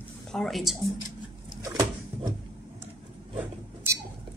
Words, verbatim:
Power it on.